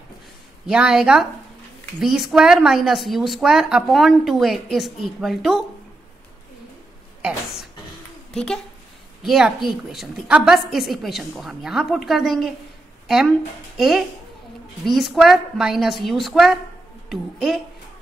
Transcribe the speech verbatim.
यहां आएगा we square minus you square upon two A is equal to S. ठीक है, ये आपकी इक्वेशन थी। अब बस इस इक्वेशन को हम यहां पुट कर देंगे, M A V square minus you square to A